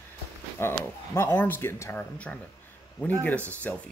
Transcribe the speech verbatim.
Uh-oh. My arm's getting tired. I'm trying to... We need to get us a selfie